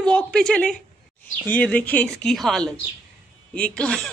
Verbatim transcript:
Walk पे चले। ये देखें इसकी हालत, ये